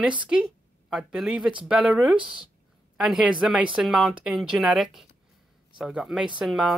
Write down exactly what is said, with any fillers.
Niski, I believe it's Belarus. And here's the Mason Mount in generic. So we've got Mason Mount.